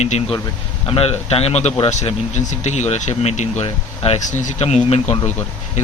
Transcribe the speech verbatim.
Maintain করবে। আমরা টাঙের মধ্যে পড়ে আসছিলাম ইন্ট্রিনসিকটা কী করে সে মেনটেন করে আর এক্সট্রিনসিকটা মুভমেন্ট কন্ট্রোল করে।